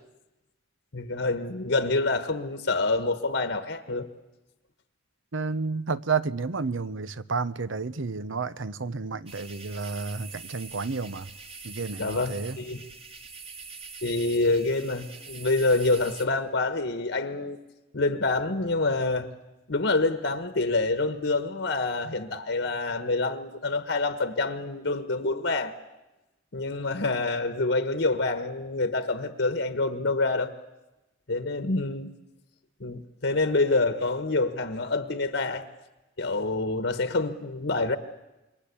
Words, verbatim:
Gần như là không sợ một phông bài nào khác nữa. Nên thật ra thì nếu mà nhiều người spam cái đấy thì nó lại thành không thành mạnh, tại vì là cạnh tranh quá nhiều mà. Game này dạ vâng. Thế thì, thì game mà bây giờ nhiều thằng spam quá thì anh lên tám, nhưng mà đúng là lên tám tỷ lệ roll tướng là hiện tại là mười lăm hai mươi lăm phần trăm roll tướng bốn vàng, nhưng mà dù anh có nhiều vàng người ta cầm hết tướng thì anh roll đâu ra đâu. Thế nên thế nên bây giờ có nhiều thằng nó anti meta ấy, kiểu nó sẽ không bài ra